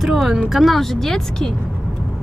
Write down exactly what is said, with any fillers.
расстроен. Канал же детский.